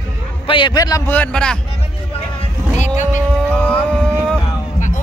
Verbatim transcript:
ไปเอกเพชรลำเพลินปะนะ